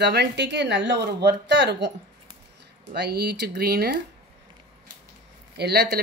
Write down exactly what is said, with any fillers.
செவன்ட்டிக்கு நல்ல ஒரு ஒர்த்தாக இருக்கும். ஒயிட் க்ரீனு எல்லாத்துலேயும்